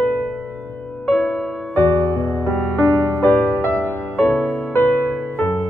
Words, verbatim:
(no speech)